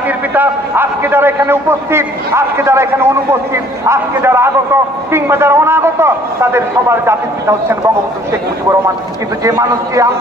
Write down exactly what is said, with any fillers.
পিতা আজকে যারা এখানে উপস্থিত, আজকে যারা এখানে অনুপস্থিত, আজকে যারা আগত কিংবা যারা অনাগত, তাদের সবার জাতির পিতা হচ্ছেন বঙ্গবন্ধু শেখ মুজিবুর রহমান। কিন্তু যে মানুষটি